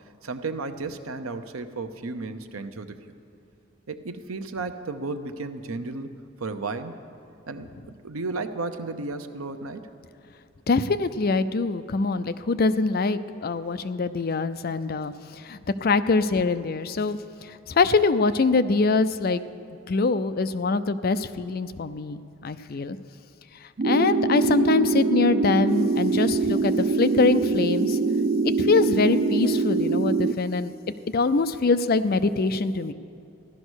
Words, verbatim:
Sometimes I just stand outside for a few minutes to enjoy the view. It, it feels like the world became gentle for a while. And do you like watching the diyas glow at night? Definitely, I do. Come on, like who doesn't like uh, watching the diyas and uh, the crackers here and there? So, especially watching the diyas like glow is one of the best feelings for me, I feel. And I sometimes sit near them and just look at the flickering flames. It feels very peaceful, you know what, Diffin, and it, it almost feels like meditation to me.